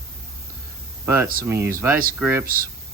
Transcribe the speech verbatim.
But so I'm going to use vice grips